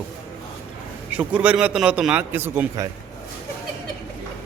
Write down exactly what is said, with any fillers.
শুক্রবার মতো নত না, কিছু কম খায়।